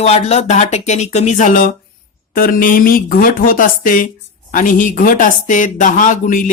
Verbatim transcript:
वाढलं दहा टक्क्यांनी कमी झालं तर नेहमी घट होत असते आणि ही घट असते दहा गुणिले